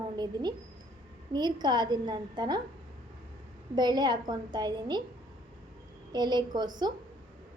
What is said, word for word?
ಹಾಕೊಂಡಿದ್ದೀನಿ. ನೀರು ಕಾದಿದ ನಂತರ ಬೇಳೆ ಹಾಕ್ಕೊತಾ ಇದ್ದೀನಿ. ಎಲೆಕೋಸು,